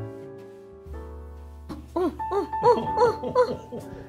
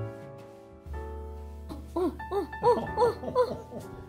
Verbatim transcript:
Oh, oh, oh, oh, oh.